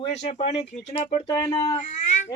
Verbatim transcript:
कुएं से पानी खींचना पड़ता है ना।